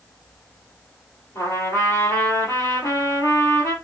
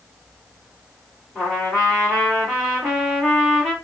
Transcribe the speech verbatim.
(no speech)